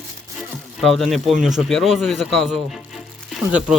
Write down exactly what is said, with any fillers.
Правда, не пам'ятаю, щоб я розові заказував. Це просто